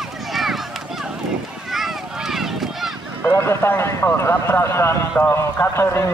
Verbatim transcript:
Drodzy Państwo, zapraszam do Kateryny.